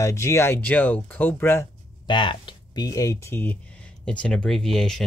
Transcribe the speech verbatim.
Uh, G I Joe Cobra Bat, B A T, it's an abbreviation.